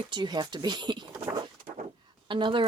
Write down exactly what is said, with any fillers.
you have to be. Another